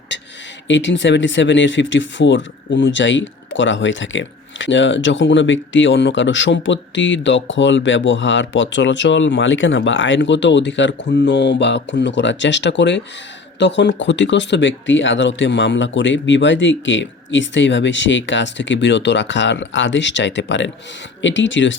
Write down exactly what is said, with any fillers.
Eighteen seventy সেভেনের fifty four অনুযায়ী করা হয়ে থাকে। যখন কোনো ব্যক্তি অন্য কারো সম্পত্তি দখল, ব্যবহার, পথ চলাচল, মালিকানা বা আইনগত অধিকার ক্ষুণ্ণ বা ক্ষুণ্ণ করার চেষ্টা করে, তখন ক্ষতিগ্রস্ত ব্যক্তি আদালতে মামলা করে বিবাদীকে স্থায়ীভাবে সেই কাজ থেকে বিরত রাখার আদেশ চাইতে পারেন। এটি চিরস্থায়ী